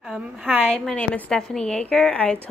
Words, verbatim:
Um, hi, my name is Stephanie Yeager. I